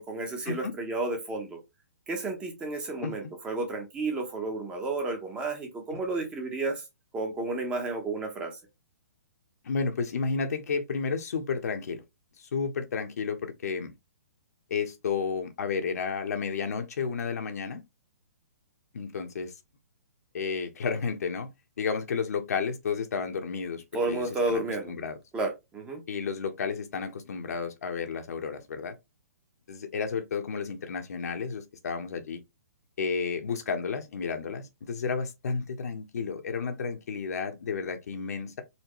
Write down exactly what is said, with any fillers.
con ese cielo Ujú. estrellado de fondo. ¿Qué sentiste en ese Ujú. momento? ¿Fue algo tranquilo? ¿Fue algo abrumador? ¿Algo mágico? ¿Cómo lo describirías con, con una imagen o con una frase? Bueno, pues imagínate que primero es súper tranquilo, súper tranquilo porque esto, a ver, era la medianoche, una de la mañana, entonces, eh, claramente, ¿no? Digamos que los locales todos estaban dormidos Todo porque el mundo ellos estaba están durmiendo. acostumbrados Claro. Ujú. y los locales están acostumbrados a ver las auroras, ¿verdad? Entonces, era sobre todo como los internacionales, los que estábamos allí, eh, buscándolas y mirándolas. Entonces, era bastante tranquilo, era una tranquilidad de verdad que inmensa.